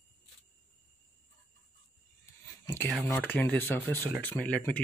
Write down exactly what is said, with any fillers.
Okay, I have not cleaned this surface, so let's me let me clean